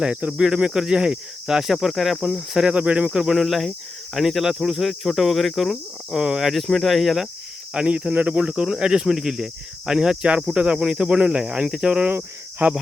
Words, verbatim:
आहे तर बेडमेकर जे आहे तर अशा प्रकारे आपण सऱ्याचा बेडमेकर बनवलेला आहे आणि त्याला थोडंसं छोटं वगैरे करून ॲडजस्टमेंट आहे याला आणि इथं नट बोल्ट करून ॲडजस्टमेंट केली आहे आणि हा चार फुटाचा आपण इथं बनवला आहे आणि त्याच्यावर हा